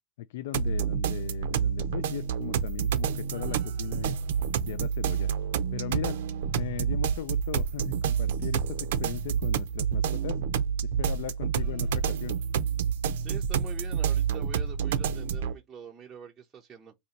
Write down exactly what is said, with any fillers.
Aquí donde, donde, donde fui, sí es como también, como que toda la cocina es tierra cebolla. Pero mira, me dio mucho gusto compartir estas experiencias con nuestras mascotas y espero hablar contigo en otra ocasión. Sí, está muy bien. Ahorita voy a, voy a ir a atender a mi Clodomiro a ver qué está haciendo.